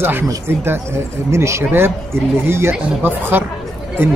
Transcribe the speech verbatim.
احمد انت من الشباب اللي هي انا بفخر ان